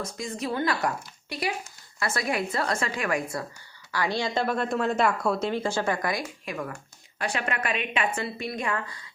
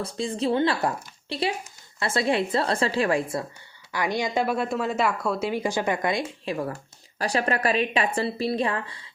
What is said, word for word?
Piece घेऊ नका. ठीक आहे, असं घ्यायचं, असं ठेवायचं. आणि आता बघा तुम्हाला दाखवते मी कशा प्रकारे. हे बघा, अशा प्रकारे टाचन पिन घ्या.